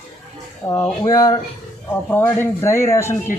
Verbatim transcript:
Uh, we are uh, providing dry ration kit